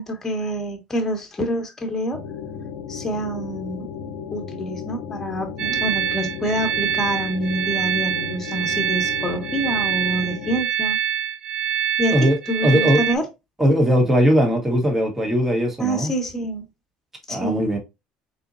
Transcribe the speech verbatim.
que, que los libros que leo sean útiles, ¿no? Para, bueno, que los pueda aplicar a mi día a día. Me gustan así de psicología o de ciencia. ¿Y a O de, ti? ¿Tú o de, te gusta o- leer? o de- o de autoayuda, ¿no? ¿Te gusta de autoayuda y eso, Ah, no? sí, sí, Ah, muy sí. bien.